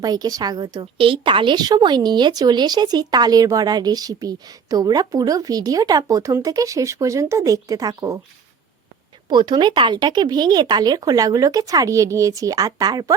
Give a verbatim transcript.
সবাইকে স্বাগত। এই তালের সময় নিয়ে চলে এসেছি তালের বড়ার রেসিপি। তোমরা পুরো ভিডিওটা প্রথম থেকে শেষ পর্যন্ত দেখতে থাকো। প্রথমে তালটাকে ভেঙে তালের খোলাগুলোকে ছাড়িয়ে নিয়েছি আর তারপর